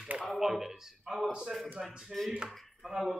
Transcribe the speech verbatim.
I want, I want seven day two, and I want